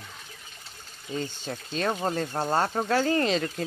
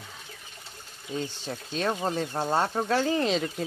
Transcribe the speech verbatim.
Este aqui eu vou levar lá para o galinheiro, que